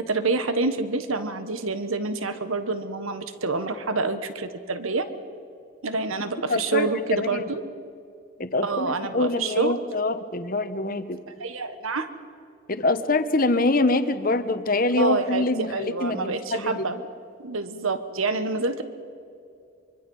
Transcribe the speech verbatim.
التربية حاليًا في البيت لأ ما عنديش، لإن زي ما أنتِ عارفة برضه إن ماما مش بتبقى مرحّبة أوي بفكرة التربية، لإن أنا بابقى في الشغل اتأثّرتِ وكده كمان، برضه. اتأثّرتِ آه، أنا بابقى في أول لمّا هي الشغل. توفِّت برضه ماتت. فهي نعم؟ اتأثّرتِ لمّا هي ماتت برضه، بيتهيأ لي هو آه يا خلِّك حبيبتي خلّاكِ أيوه، ما ما تجيبيش بقيتش حد جديد. حابة، بالضبط، يعني أنا ما زلت